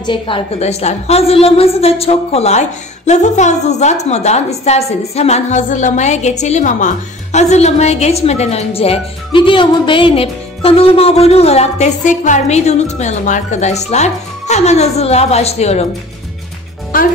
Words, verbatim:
Arkadaşlar hazırlaması da çok kolay. Lafı fazla uzatmadan isterseniz hemen hazırlamaya geçelim ama hazırlamaya geçmeden önce videomu beğenip kanalıma abone olarak destek vermeyi de unutmayalım arkadaşlar. Hemen hazırlığa başlıyorum.